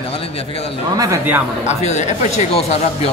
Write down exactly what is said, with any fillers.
Valentina, figa da lì. Ma noi perdiamo domani. E poi c'è cosa, Rabiot.